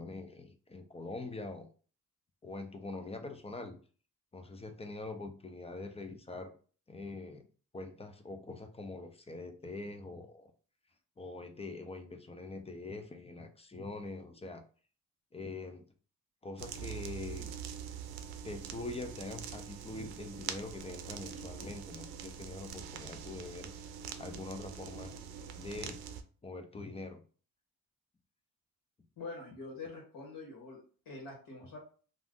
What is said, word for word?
en, en- en Colombia o, o en tu economía personal. No sé si has tenido la oportunidad de revisar eh, cuentas o cosas como los C D Ts o, o, E T o inversiones en E T Fs, en acciones, o sea, eh, cosas que te fluyan, te hagan a ti fluir el dinero que te entra mensualmente. No sé si has tenido la oportunidad tú de ver alguna otra forma de mover tu dinero. Bueno, yo te respondo, yo eh, lastimosamente